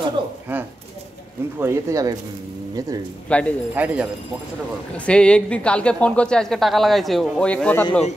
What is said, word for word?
ছোট হ্যাঁ ইনফো এতে যাবে এতে ফ্লাইটে যাবে ফ্লাইটে যাবে বকে ছোট করো সে একদিন কালকে ফোন করছে আজকে টাকা লাগাইছে ও এক কথার লোক